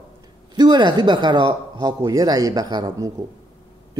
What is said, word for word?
သူရတာသူဘခါတော့ဟောကိုရတာရေဘခါတော့မူကို